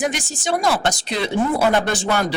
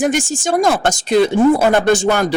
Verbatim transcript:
investisseurs, non, parce que nous, on a besoin de